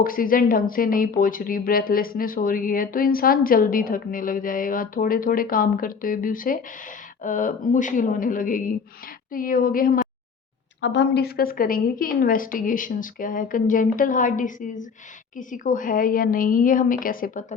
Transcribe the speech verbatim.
Oxygen ढंग से नहीं पहुंच रही, ब्रेथलेसनेस हो रही है, तो इंसान जल्दी थकने लग जाएगा, थोड़े थोड़े काम करते हुए भी उसे आ, मुश्किल होने लगेगी। तो ये हो गए हमारे। अब हम डिस्कस करेंगे कि इन्वेस्टिगेशंस क्या है, कंजेनिटल हार्ट डिसीज़ किसी को है या नहीं, ये हमें कैसे पता